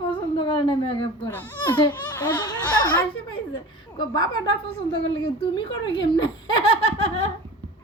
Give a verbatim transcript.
পছন্দ করে না মেকআপ করা। হাসি পাইছে, বাবাটা পছন্দ করলে তুমি করো কেমনে?